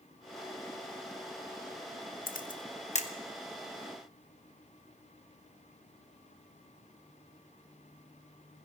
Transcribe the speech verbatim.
(no speech)